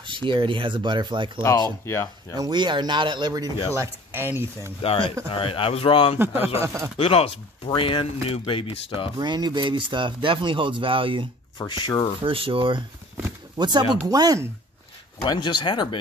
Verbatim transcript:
She already has a butterfly collection. Oh, yeah, yeah. And we are not at liberty to yeah. collect anything. All right, all right. I was wrong. I was wrong. Look at all this brand new baby stuff. Brand new baby stuff. Definitely holds value. For sure. For sure. What's up yeah. with Gwen? Gwen just had her baby.